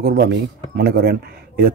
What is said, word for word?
করবো আমি মনে করেন